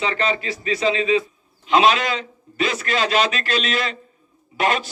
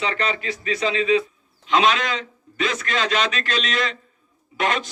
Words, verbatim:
सरकार किस दिशा निर्देश हमारे देश के आजादी के लिए बहुत